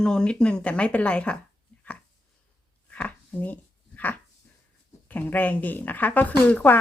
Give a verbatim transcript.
นูนนิดนึงแต่ไม่เป็นไรค่ะค่ะค่ะอันนี้ค่ะแข็งแรงดีนะคะก็คือความ